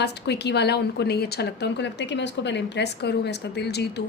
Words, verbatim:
fast quickie वाला उनको नहीं अच्छा लगता, उनको लगता है कि मैं उसको पहले इम्प्रेस करूँ, मैं इसका दिल जीतूँ,